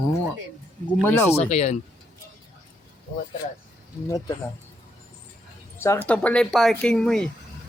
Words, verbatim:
Oo, gumalaw eh. Sasakyan. Umatras. Umatras. Sakto pala yung parking mo eh.